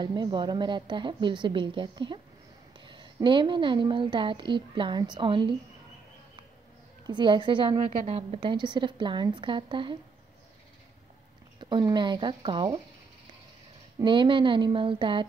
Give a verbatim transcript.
में बोरो में रहता है, बिल से बिल कहते हैं। Name an animal that eat plants only, किसी ऐसे जानवर का नाम बताएं जो सिर्फ प्लांट्स खाता है, तो उनमें आएगा काऊ। Name an animal that